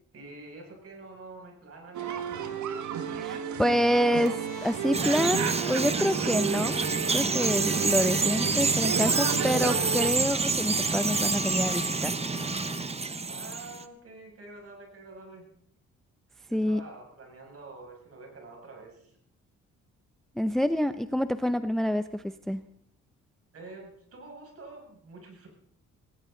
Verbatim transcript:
¿Y eso qué? ¿No, no, no hay plan? Pues, así plan, pues yo creo que no. Creo que lo de siempre estar en casa, pero creo que mis papás nos van a venir a visitar. Ah, ok, qué agradable, qué agradable. Yo Sí, estaba planeando a ver si me voy a Canadá otra vez. ¿en serio? ¿Y cómo te fue en la primera vez que fuiste? Eh, estuvo a gusto, mucho frío.